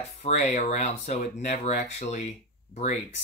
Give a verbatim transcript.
fray around so it never actually breaks.